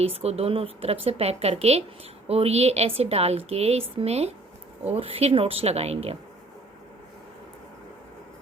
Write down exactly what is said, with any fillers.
इसको दोनों तरफ से पैक करके और ये ऐसे डाल के इसमें और फिर नोट्स लगाएंगे।